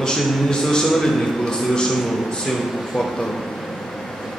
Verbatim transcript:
В отношении несовершеннолетних было совершено семь фактов